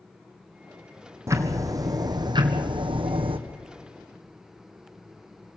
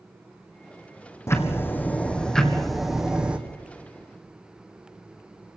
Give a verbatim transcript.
(no speech)